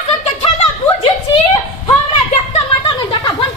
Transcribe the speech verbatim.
सबके खेला बुझी छी हमरा देखते माता ने जटा बन